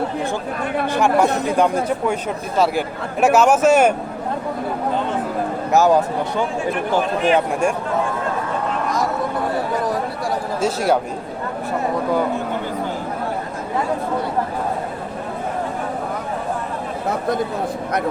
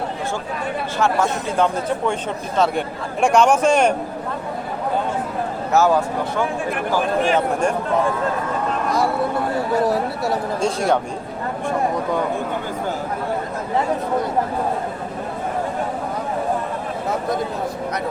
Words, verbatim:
ষাট বাষট্টি দাম দিচ্ছে, পঁয়ষট্টি টার্গেট। এটা গাব আছে, গাব আছে দর্শক, একটু তথ্য দেয় আপনাদের। দেশি গাভি সম্ভবত